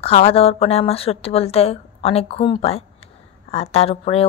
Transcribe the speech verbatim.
খাওয়া দাওয়ার পরে আমার সত্যি বলতে অনেক ঘুম পায়, আর তার উপরে